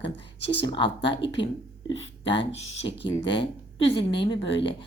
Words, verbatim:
Bakın şişim altta, ipim üstten şu şekilde, düz ilmeğimi böyle.